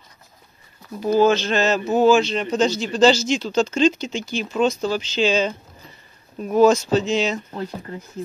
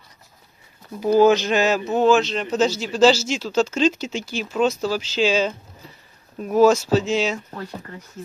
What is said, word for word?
Боже, боже, подожди, подожди, тут открытки такие просто вообще, господи. Очень красиво.